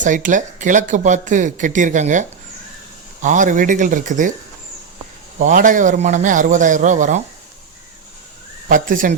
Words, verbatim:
சைட்டில் கிழக்கு பார்த்து கட்டியிருக்காங்க. ஆறு வீடுகள் இருக்குது. வாடகை வருமானமே அறுபதாயிரம் ரூபா வரும். பத்து சென்ட்